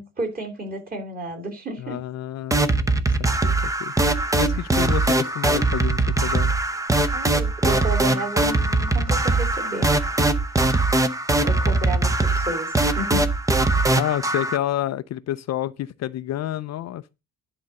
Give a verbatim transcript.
Por tempo indeterminado. Ah, saquei, saquei. Mas que tipo de emoção você demora fazendo seu trabalho? Eu trabalhava enquanto eu receber. Eu cobrava as pessoas. Ah, você é aquela, aquele pessoal que fica ligando, ó,